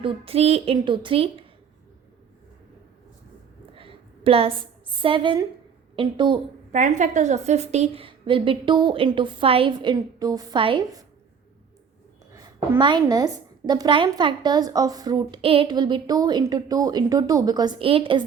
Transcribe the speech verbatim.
into three into three plus seven into prime factors of fifty will be two into five into five minus the prime factors of root eight will be two into two into two because eight is